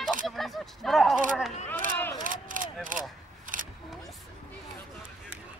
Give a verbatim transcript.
Bravo, velho. Levou.